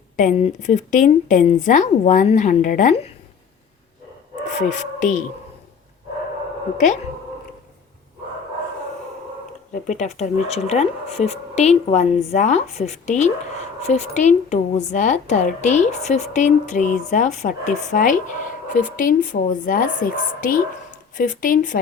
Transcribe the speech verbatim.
ten, fifteen tens are one hundred fifty. Okay, repeat after me children. fifteen ones are fifteen, fifteen twos are thirty, fifteen threes are forty-five, fifteen fours are sixty, fifteen fives